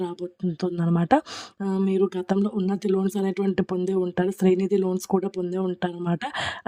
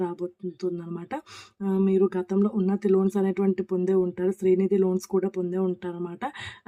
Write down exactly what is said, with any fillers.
రాబోతుందన్నమాట. మీరు గతంలో ఉన్నతి లోన్స్ అనేటువంటి పొందే ఉంటారు, శ్రీనిధి లోన్స్ కూడా పొందే ఉంటారన్నమాట.